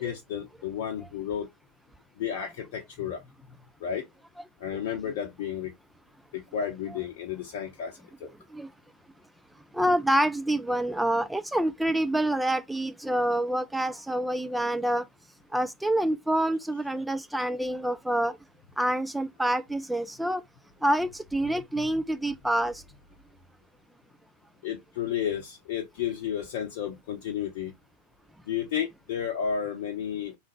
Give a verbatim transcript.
he's the, the one who wrote the Architectura, right? I remember that being re- required reading in the design class I took. Uh, that's the one. Uh, it's incredible that each uh, work has survived and uh, uh, still informs our understanding of uh, ancient practices. So uh, it's a direct link to the past. It truly is. It gives you a sense of continuity. Do you think there are many